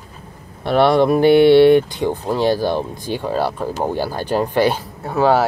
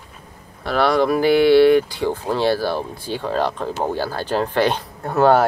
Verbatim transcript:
係咯，咁啲條款嘢就唔知佢啦，佢冇印係張飛咁啊。